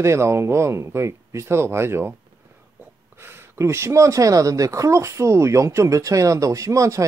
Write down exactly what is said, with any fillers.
세대에 나오는 건 거의 비슷하다고 봐야죠. 그리고 십만원 차이 나던데 클록스 영 점 몇 차이 난다고 십만원 차이